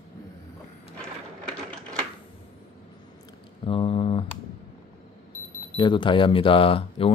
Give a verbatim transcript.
어, 얘도 다이아입니다. 요건